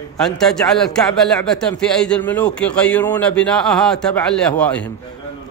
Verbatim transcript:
أن تجعل الكعبة لعبة في أيدي الملوك يغيرون بناءها تبعا لأهوائهم.